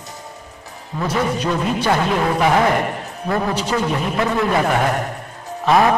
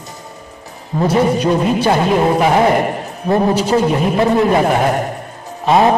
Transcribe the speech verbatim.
मुझे जो भी चाहिए होता है वो मुझको यहीं पर मिल जाता है। आप